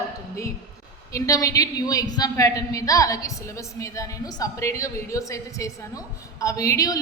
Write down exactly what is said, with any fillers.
అవుతుంది. Intermediate new exam pattern మీద అలాగే సిలబస్ మీద నేను సపరేట్గా వీడియోస్ అయితే చేశాను. ఆ వీడియో